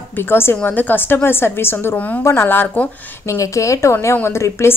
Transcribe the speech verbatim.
Because இவங்க வந்து customer service வந்து ரொம்ப நல்லா இருக்கும். நீங்க கேட்ட உடனே அவங்க வந்து ரிப்ளை